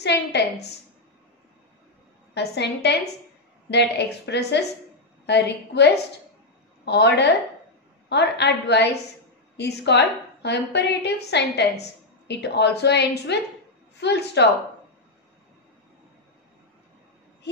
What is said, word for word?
sentence. A sentence that expresses a request, order or advice is called an imperative sentence. It also ends with full stop.